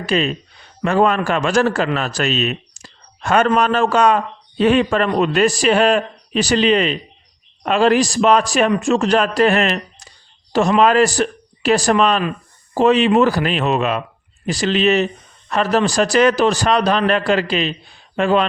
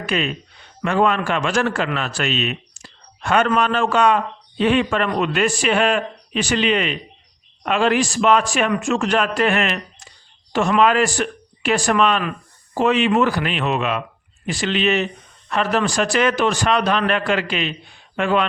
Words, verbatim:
के भगवान का भजन करना चाहिए। हर मानव का यही परम उद्देश्य है। इसलिए अगर इस बात से हम चूक जाते हैं तो हमारे के समान कोई मूर्ख नहीं होगा। इसलिए हरदम सचेत और सावधान रह करके भगवान